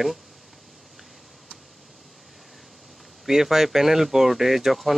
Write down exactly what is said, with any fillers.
P F I panel বোর্ডে যখন